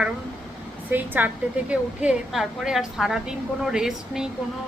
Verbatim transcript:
কারণ সেই চারটে থেকে উঠে তারপরে আর সারাদিন কোনো রেস্ট নেই, কোনো